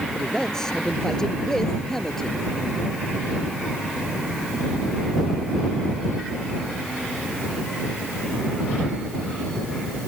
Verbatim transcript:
But events have been fighting with Hamilton.